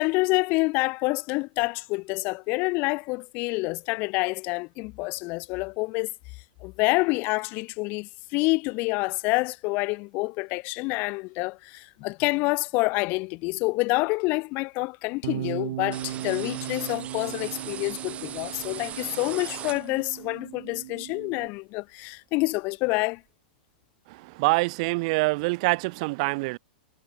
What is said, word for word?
Sometimes I feel that personal touch would disappear and life would feel standardized and impersonal as well. A home is where we actually truly free to be ourselves, providing both protection and uh, a canvas for identity. So without it, life might not continue, but the richness of personal experience would be lost. So thank you so much for this wonderful discussion, and uh, thank you so much. Bye bye. Bye, same here. We'll catch up sometime later.